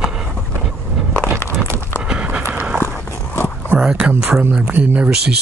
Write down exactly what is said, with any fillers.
Where I come from, you never see